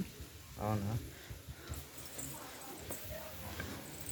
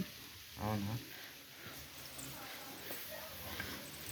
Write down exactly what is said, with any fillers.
అవునా?